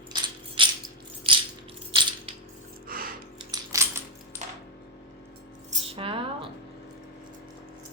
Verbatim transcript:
Child.